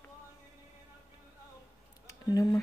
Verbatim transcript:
اللي هم